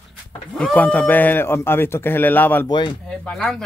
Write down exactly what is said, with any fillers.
¿Y cuántas veces ha visto que se le lava al buey? El balance.